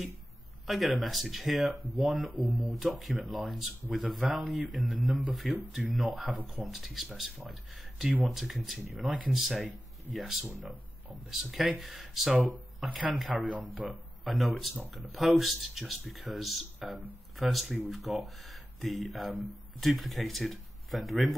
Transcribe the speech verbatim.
I get a message here, one or more document lines with a value in the number field do not have a quantity specified. Do you want to continue? And I can say yes or no on this, okay? So I can carry on, but I know it's not going to post just because um, firstly we've got the um, duplicated vendor invoice.